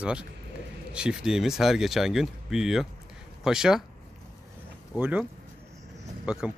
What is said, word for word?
var. Çiftliğimiz her geçen gün büyüyor. Paşa, oğlum, bakın